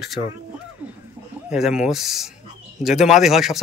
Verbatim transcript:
এই যে মোষ যদি মাদি হয় সব